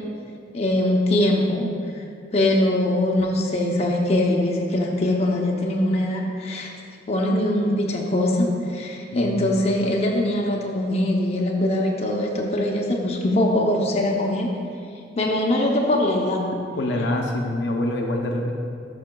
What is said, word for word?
eh, un tiempo, pero no sé, sabes que hay veces que las tías cuando ya tienen una edad se ponen de un dichacosa. Entonces él ya tenía rato con ella y él la cuidaba y todo esto, pero ella se puso un poco grosera con él. Me imagino yo que por la edad. Por la edad, sí, pues mi abuelo es igual de repente.